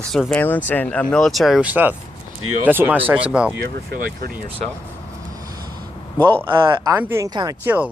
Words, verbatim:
surveillance and uh, military stuff. Do you also That's what my site's want, about. Do you ever feel like hurting yourself? Well, uh, I'm being kind of killed.